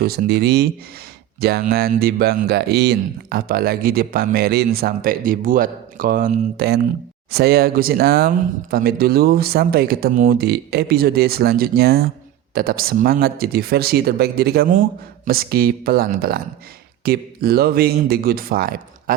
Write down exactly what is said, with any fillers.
itu sendiri jangan dibanggain, apalagi dipamerin sampai dibuat konten. Saya Gus Inam, pamit dulu, sampai ketemu di episode selanjutnya. Tetap semangat jadi versi terbaik diri kamu, meski pelan-pelan. Keep loving the good vibe.